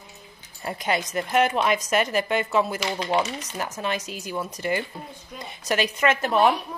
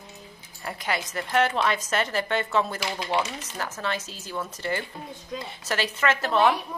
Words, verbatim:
Okay, so they've heard what I've said, and they've both gone with all the wands, and that's a nice easy one to do. So they thread them on.